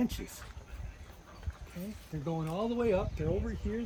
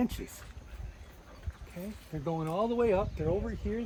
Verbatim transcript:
inches. Okay, they're going all the way up. They're over here.